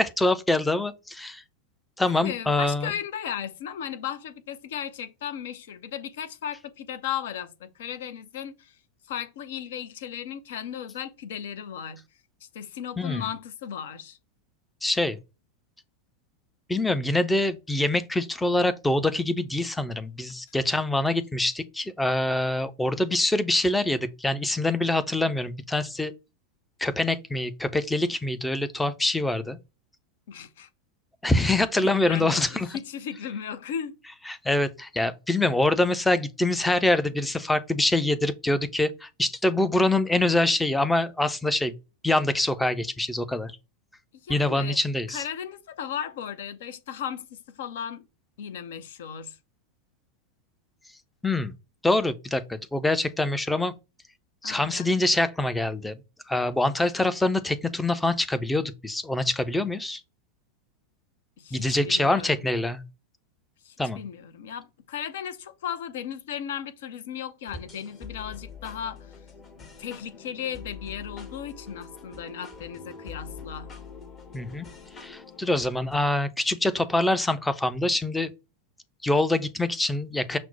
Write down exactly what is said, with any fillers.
Tuhaf geldi ama. Tamam. Eee, başka Aa, öğünde yersin ama hani Bafra pidesi gerçekten meşhur. Bir de birkaç farklı pide daha var aslında. Karadeniz'in farklı il ve ilçelerinin kendi özel pideleri var. İşte Sinop'un hmm, mantısı var. şey. Bilmiyorum, yine de bir yemek kültürü olarak doğudaki gibi değil sanırım. Biz geçen Van'a gitmiştik. Ee, orada bir sürü bir şeyler yedik. Yani isimlerini bile hatırlamıyorum. Bir tanesi köpenek mi, köpeklilik miydi? Öyle tuhaf bir şey vardı. Hatırlamıyorum da Yani olduğunu. hiçbir fikrim yok. Evet. Ya bilmiyorum, orada mesela gittiğimiz her yerde birisi farklı bir şey yedirip diyordu ki işte bu buranın en özel şeyi, ama aslında şey, bir yandaki sokağa geçmişiz o kadar. Yine Van'ın Yani içindeyiz. Karadeniz'de de var bu arada ya da işte hamsisi falan yine meşhur. Hmm, doğru, bir dakika. O gerçekten meşhur ama hamsi Aynen. deyince şey aklıma geldi. Aa, bu Antalya taraflarında tekne turuna falan çıkabiliyorduk biz. Ona çıkabiliyor muyuz? Hiç Gidilecek bir şey var mı bilmiyorum. tekneyle? Hiç Tamam. bilmiyorum. Ya Karadeniz çok fazla deniz üzerinden bir turizmi yok yani. Denizi birazcık daha tehlikeli de bir yer olduğu için aslında hani Akdeniz'e kıyasla. Hı hı. Dur o zaman. Aa, küçükçe toparlarsam kafamda. Şimdi yolda gitmek için yakın